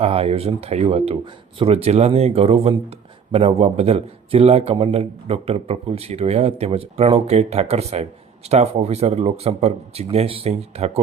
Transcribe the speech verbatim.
આ આયોજન થયું હતું. સુરત જિલ્લાને ગૌરવવંત બનાવવા બદલ જિલ્લા કમાન્ડન્ટ ડૉક્ટર પ્રફુલ્લ શિરોયા તેમજ પ્રણવ કે ઠાકર સાહેબ, સ્ટાફ ઓફિસર લોકસંપર્ક જિજ્ઞેશસિંહ ઠાકોર,